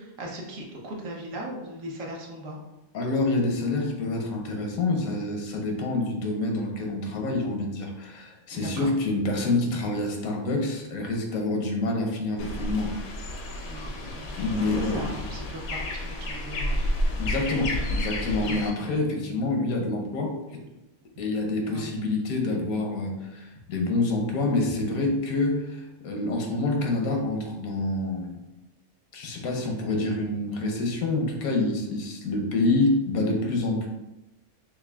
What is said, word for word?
à ce qui au coût de la vie là où les salaires sont bas? Alors, il y a des salaires qui peuvent être intéressants, ça, ça dépend du domaine dans lequel on travaille, j'ai envie de dire. C'est sûr D'accord. qu'une personne qui travaille à Starbucks, elle risque d'avoir du mal à finir les fins de mois. Mais C'est ça, euh, c'est toujours pareil, ce que tu disais, ouais. exactement, exactement. Mais après, effectivement, oui, il y a de l'emploi et il y a des Ouais. possibilités d'avoir euh, des bons emplois, mais c'est vrai que euh, en ce moment, le Canada entre dans, je sais pas si on pourrait dire une récession, en tout cas, il- il- le pays bat de plus en plus